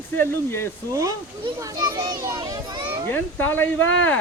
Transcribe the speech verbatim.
செல்லும் இயேசு என் தலைவர்.